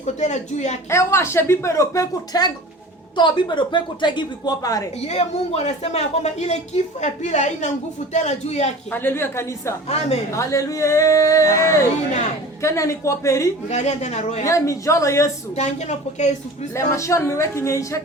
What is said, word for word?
Kotela juu yake. Eh, washe bibero peku tag to bibero peku tag hivi kwa pare. Yeye Mungu anasema ya kwamba ile kifo ya pili haina nguvu tena juu yake. Haleluya kanisa. Amen. Haleluya. Amina. Kana ni kwa peri. Ngalia ndana roho. Ya mijolo Yesu. Tangia napokea Yesu Kristo. Le mashon miweki nyeisha